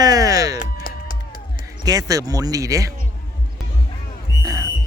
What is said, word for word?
อแกเสิร์ฟหมุนดีเด้